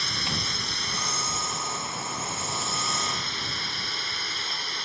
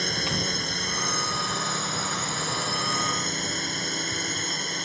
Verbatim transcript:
(no speech)